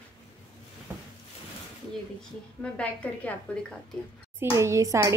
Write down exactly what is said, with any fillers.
ये देखिए, मैं बैक करके आपको दिखाती हूँ। सी है ये साड़ी,